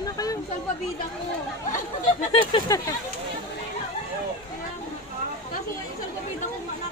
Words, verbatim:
Ano kayo? Salpabida ko. Kaso nga yung salpabida ko